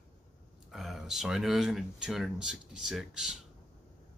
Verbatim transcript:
Uh, so I knew I was going to do two hundred sixty-six.